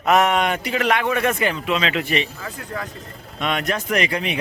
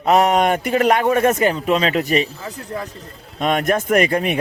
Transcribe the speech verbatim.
तिकडे लागवड कसं काय टोमॅटोची? जास्त आहे कमी?